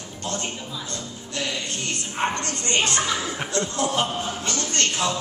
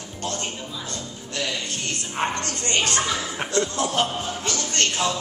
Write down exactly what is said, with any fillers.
ปกติ的话呢，呃 ，his ugly face， 然后油贵烤。